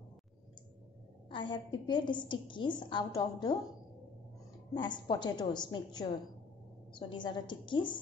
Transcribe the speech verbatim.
I have prepared the tikis out of the mashed potatoes mixture. So these are the tikis.